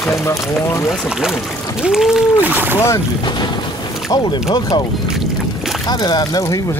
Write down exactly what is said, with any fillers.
Came up warm. Ooh, that's a good one. Ooh, he's plunging. Hold him, hook hold him. How did I know he was